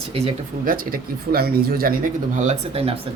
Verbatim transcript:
এই যে একটা ফুল গাছ, এটা কি ফুল আমি নিজেও জানি না, কিন্তু ভালো লাগছে তাই নার্সারি